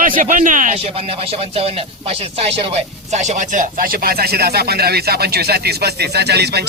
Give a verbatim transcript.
पाचशे पन्नास पाचशे पन्नास पाचशे पंचावन्न पाचशे सहाशे रुपये सहाशे पाच सहाशे पाच सहाशे दहा सहा पंधरा वीस सहा पंचवीस सहा तीस पस्तीस सहा चाळीस